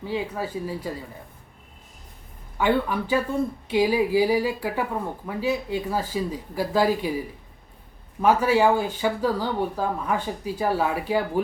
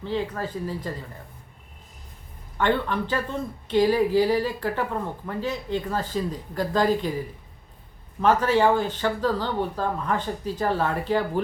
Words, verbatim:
म्हणजे एकनाथ शिंदेंच्या निर्णयावर. आयु आमच्यातून केले गेलेले कटप्रमुख म्हणजे एकनाथ शिंदे, गद्दारी केलेले. मात्र यावेळी शब्द न बोलता महाशक्तीच्या लाडक्या बुल